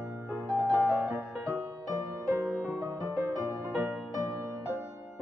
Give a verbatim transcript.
(no speech)